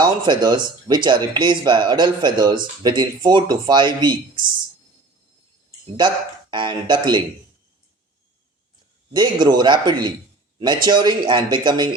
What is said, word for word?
down feathers which are replaced by adult feathers within four to five weeks. Duck and duckling. They grow rapidly, maturing and becoming